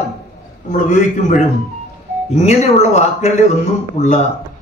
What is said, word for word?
നമ്മൾ ഉപയോഗിക്കുമ്പോഴും ഇങ്ങനെയുള്ള വാക്കുകളുടെ ഒന്നും ഉള്ള